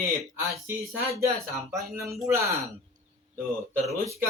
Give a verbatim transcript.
A S I saja sampai enam bulan. Tuh, teruskan.